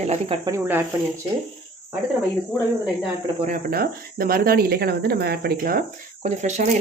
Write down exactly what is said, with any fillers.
எல்லாத்தையும் கட் பண்ணி உள்ளே ஆட் பண்ணியாச்சு. அடுத்து நம்ம இது கூடவே வந்து நான் என்ன ஆட் பண்ண போகிறேன் அப்படின்னா இந்த மருதாணி இலைகளை வந்து நம்ம ஆட் பண்ணிக்கலாம். கொஞ்சம் ஃப்ரெஷ்ஷான